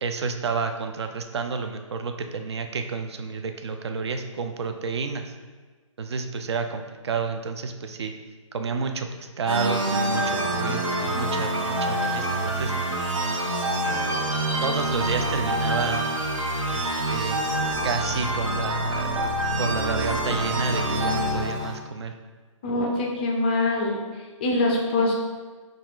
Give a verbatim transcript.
eso estaba contrarrestando a lo mejor lo que tenía que consumir de kilocalorías con proteínas. Entonces, pues era complicado. Entonces, pues sí, comía mucho pescado, comía mucho pollo, comía mucha, mucha maíz. Entonces, todos los días terminaba este, casi con la, con la garganta llena de que ya no podía más comer. Oye, qué mal. ¿Y los post